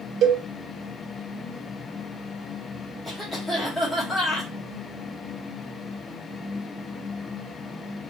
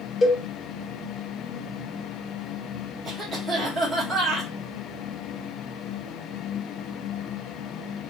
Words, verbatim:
(no speech)